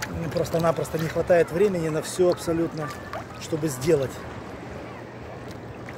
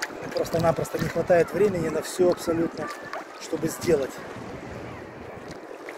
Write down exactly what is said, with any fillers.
Мне просто-напросто не хватает времени на все абсолютно, чтобы сделать.